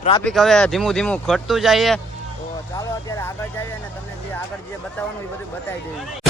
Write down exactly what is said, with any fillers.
Traffic હવે ધીમું ધીમું ઘટતું જાય. તો ચાલો અત્યારે આગળ જઈએ અને તમને જે આગળ જે બતાવવાનું એ બધું બતાવી દઈએ.